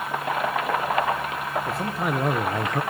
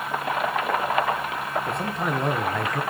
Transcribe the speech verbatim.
But sometimes I don't like it.